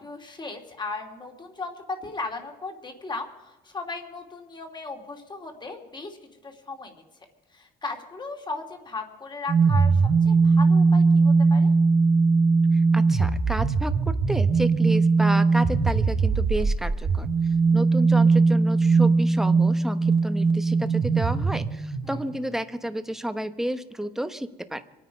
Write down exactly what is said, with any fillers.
সেচ আর নতুন যন্ত্রপাতি লাগানোর পর দেখলাম সবাই নতুন নিয়মে অভ্যস্ত হতে বেশ কিছুটা সময় নিচ্ছে। কাজগুলো সহজে ভাগ করে রাখার সবচেয়ে ভালো উপায় কি হতে পারে? আচ্ছা, কাজ ভাগ করতে চেকলিস্ট বা কাজের তালিকা কিন্তু বেশ কার্যকর। নতুন যন্ত্রের জন্য ছবি সহ সংক্ষিপ্ত নির্দেশিকা যদি দেওয়া হয়, তখন কিন্তু দেখা যাবে যে সবাই বেশ দ্রুত শিখতে পারে।